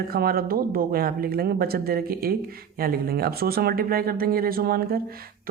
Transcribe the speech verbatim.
हमारा दो, दो को यहाँ पे लिख लेंगे, बचत दे रखी एक, यहाँ लिख लेंगे। अब सौ से मल्टीप्लाई कर देंगे रेशो मानकर, तो